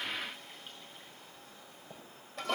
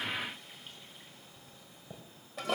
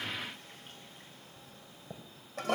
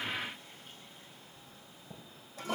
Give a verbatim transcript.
(no speech)